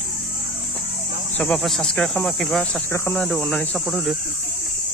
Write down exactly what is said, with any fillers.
सोरबाफोर subscribe खालामाखैबा subscribe खालामना होदो अननानै सापर्ट होदो